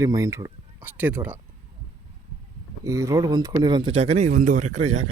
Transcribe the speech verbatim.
Main road ಅಷ್ಟೇ ದೂರ. ಈ ರೋಡ್ ಹೊಂದ್ಕೊಂಡಿರೋಂಥ ಜಾಗನೇ ಈ ಒಂದೂವರೆ ಎಕರೆ ಜಾಗ.